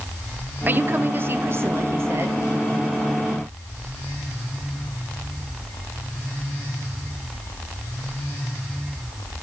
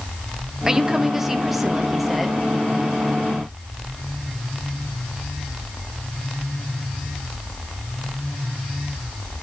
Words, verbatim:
Are you coming to see Priscilla, he said.